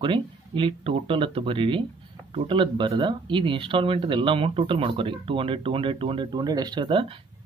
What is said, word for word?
ಕೊರಿ ಇಲ್ಲಿ ಟೋಟಲ್ ಅಂತ ಬರೀರಿ ಟೋಟಲ್ ಅದು ಬರದ ಇದು ಇನ್ಸ್ಟಾಲ್ಮೆಂಟ್ ಎಲ್ಲ ಅಮೌಂಟ್ ಟೋಟಲ್ ಮಾಡ್ಕೊರಿ two hundred two hundred two hundred two hundred ಎಷ್ಟು ಅದ